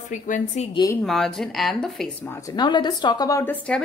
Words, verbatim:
frequency, gain margin and the phase margin. Now let us talk about the stability